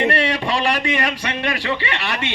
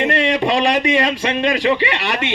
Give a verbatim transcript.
फौलादी हम संघर्षों के आदि